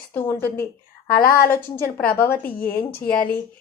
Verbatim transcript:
ఆలోచిస్తూ ఉంటుంది. అలా ఆలోచించిన ప్రభావతి ఏం చేయాలి,